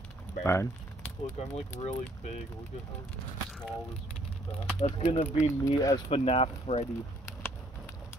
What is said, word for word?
Burn. Look, I'm like really big. Look at how small this basketball That's gonna is. be me as FNAF Freddy.